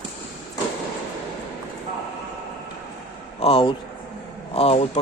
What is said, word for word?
Аут. Аут.